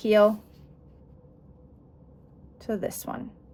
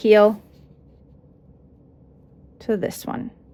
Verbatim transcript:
heel to this one.